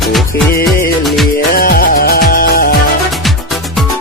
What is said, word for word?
ku keliya